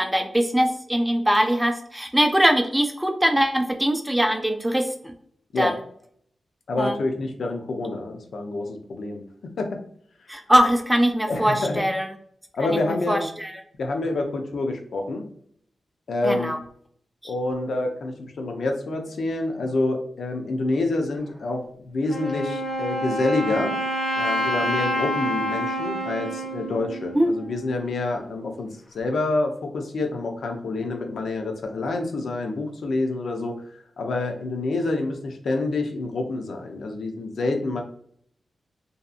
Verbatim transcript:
dein Business in, in Bali hast. Na gut, aber mit E-Scootern, dann verdienst du ja an den Touristen. Dann, ja, aber ja. natürlich nicht während Corona. Das war ein großes Problem. Ach, das kann ich mir vorstellen. Das kann aber ich wir, mir haben vorstellen. Ja, wir haben ja über Kultur gesprochen. Ähm, genau. Und da kann ich bestimmt noch mehr zu erzählen. Also ähm, Indonesier sind auch wesentlich äh, geselliger äh, oder mehr Gruppenmenschen als äh, Deutsche. Also wir sind ja mehr ähm, auf uns selber fokussiert, haben auch kein Problem damit, mal längere Zeit allein zu sein, ein Buch zu lesen oder so. Aber Indonesier, die müssen ständig in Gruppen sein. Also die sind selten mal